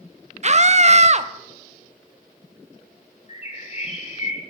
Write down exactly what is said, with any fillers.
Ah!